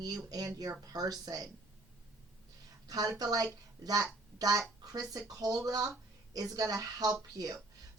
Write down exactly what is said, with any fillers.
you and your person. Kind of feel like that, that chrysocolla is going to help you.